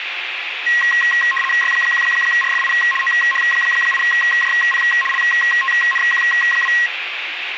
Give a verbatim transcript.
(no speech)